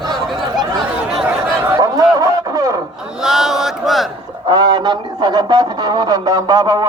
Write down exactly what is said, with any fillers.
Allahu Akbar. Allahu Akbar. Ah, nanti saya ganti video dan bawa